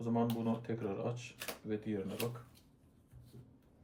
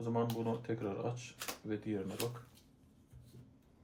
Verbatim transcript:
O zaman bunu tekrar aç ve diğerine bak.